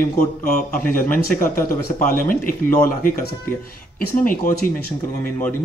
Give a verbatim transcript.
इनको अपने जजमेंट से करता है, तो वैसे पार्लियामेंट एक लॉ लाके कर सकती है। इसमें मैं एक और चीज मेंशन करूंगा मेन बॉडी में,